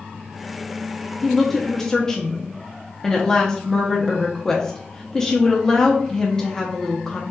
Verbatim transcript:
He looked at her searchingly, and at last murmured a request that she would allow him to have a little confidence.